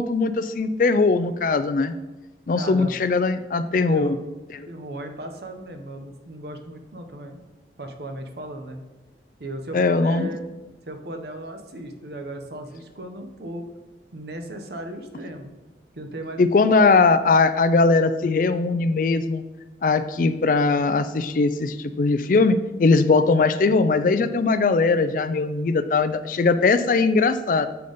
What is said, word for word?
muito assim, terror, no caso, né? Não sou muito Não, chegado a, a terror. eu, eu vou aí passado mesmo. Eu não, não gosto muito não também, particularmente falando, né? Eu, se eu É, eu puder, não. se eu puder, eu não assisto. Agora só assisto quando for necessário o extremo. Que não tem mais E o que quando a, fazer. a, a galera se reúne mesmo aqui para assistir esses tipos de filme, eles botam mais terror, mas aí já tem uma galera já reunida e tal, então chega até a sair engraçado.